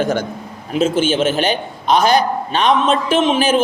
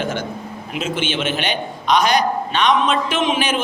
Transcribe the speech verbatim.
அன்பிற்குரியவர்களே, ஆக நாம் மட்டும் முன்னேறுவது